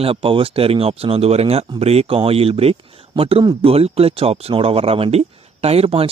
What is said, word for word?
Power steering option வந்து வருங்க, brake oil break மற்றும் டுவெல் கிளச் ஆப்ஷனோட வர்ற வண்டி. Tyre points